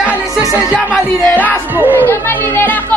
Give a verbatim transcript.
Se llama liderazgo. Se llama liderazgo.